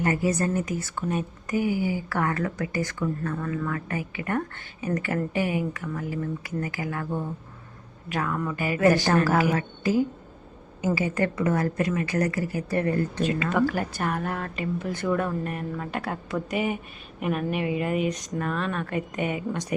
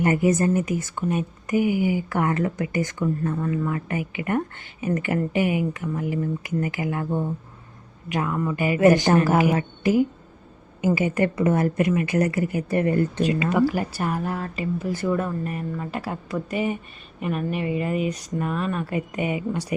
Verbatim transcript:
Luggage అన్నీ తీసుకుని అయితే కార్లో పెట్టేసుకుంటున్నాం అన్నమాట ఇక్కడ. ఎందుకంటే ఇంకా మళ్ళీ మేము కిందకి ఎలాగో రాము, డైరెక్ట్ వెళ్తాం కాబట్టి. ఇంకైతే ఇప్పుడు అలిపిరి మెట్ల దగ్గరికి అయితే వెళ్తున్నాం. చుట్టుపక్కల చాలా టెంపుల్స్ కూడా ఉన్నాయన్నమాట. కాకపోతే నేను అన్నీ వీడియో తీస్తున్నా, నాకైతే మస్తు